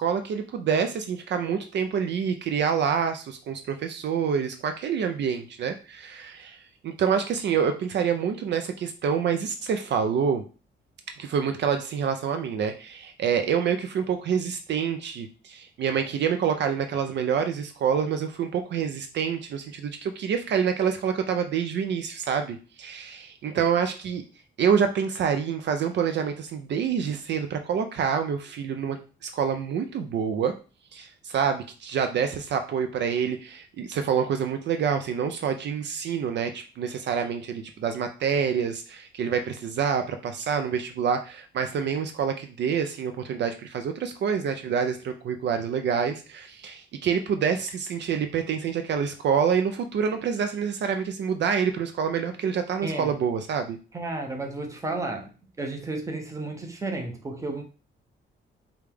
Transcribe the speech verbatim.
escola que ele pudesse, assim, ficar muito tempo ali, criar laços com os professores, com aquele ambiente, né? Então, acho que assim, eu, eu pensaria muito nessa questão, mas isso que você falou, que foi muito que ela disse em relação a mim, né? É, eu meio que fui um pouco resistente. Minha mãe queria me colocar ali naquelas melhores escolas, mas eu fui um pouco resistente no sentido de que eu queria ficar ali naquela escola que eu tava desde o início, sabe? Então, eu acho que eu já pensaria em fazer um planejamento, assim, desde cedo pra colocar o meu filho numa escola muito boa, sabe? Que já desse esse apoio pra ele. E você falou uma coisa muito legal, assim, não só de ensino, né? Tipo, necessariamente ele, tipo, das matérias que ele vai precisar pra passar no vestibular, mas também uma escola que dê, assim, oportunidade pra ele fazer outras coisas, né? Atividades extracurriculares legais. E que ele pudesse se sentir ali pertencente àquela escola e no futuro eu não precisasse necessariamente, assim, mudar ele pra uma escola melhor, porque ele já tá numa escola É, boa, sabe? cara, mas eu vou te falar. A gente teve experiências muito diferentes, porque eu